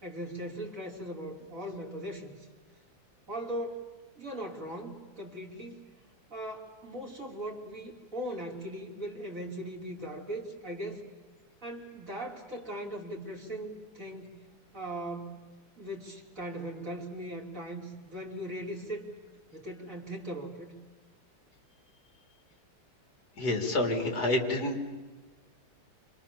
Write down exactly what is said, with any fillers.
existential crisis about all my possessions. Although you're not wrong completely, uh, most of what we own actually will eventually be garbage, I guess. And that's the kind of depressing thing uh, which kind of engulfs me at times when you really sit with it and think about it. Yes, sorry, I didn't